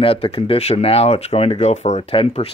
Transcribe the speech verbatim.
At the condition now, it's going to go for a ten percent